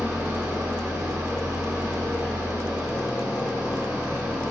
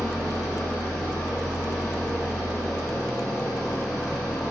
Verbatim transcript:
(no speech)